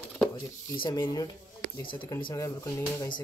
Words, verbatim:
और ये पीछे मेन यूनिट देख सकते कंडीशन बिल्कुल नहीं है कहीं से